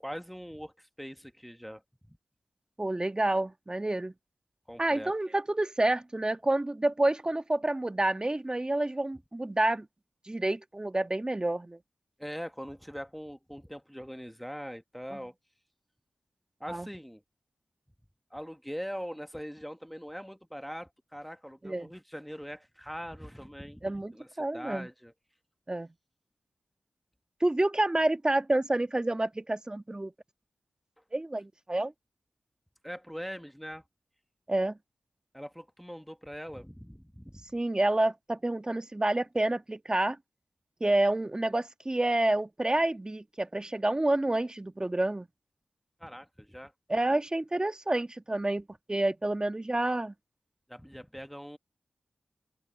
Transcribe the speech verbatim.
quase um workspace aqui já. Pô, legal, maneiro. Ah, Completo. então tá tudo certo, né? Quando, depois, quando for pra mudar mesmo, aí elas vão mudar direito pra um lugar bem melhor, né? É, quando tiver com, com tempo de organizar e tal. Ah, Assim, aluguel nessa região também não é muito barato. Caraca, aluguel no é, Rio de Janeiro é caro também, é aqui muito na caro mesmo. cidade. É. Tu viu que a Mari tá pensando em fazer uma aplicação pro pra C P A lá em Israel? É pro Hermes, né? É. Ela falou que tu mandou pra ela. Sim, ela tá perguntando se vale a pena aplicar, que é um, um negócio que é o pré-I B, que é para chegar um ano antes do programa. Caraca, já, É, eu achei interessante também, porque aí pelo menos já. já, já pega um